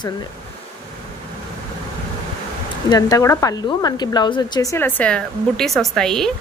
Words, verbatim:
ఇదంతా కూడా పళ్ళు. మనకి బ్లౌజ్ వచ్చేసి ఇలా బుటీస్ వస్తాయి.